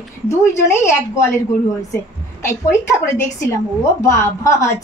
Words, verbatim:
দুইজনেই এক গোয়ালের গরু হয়েছে, তাই পরীক্ষা করে দেখছিলাম। ও বাবা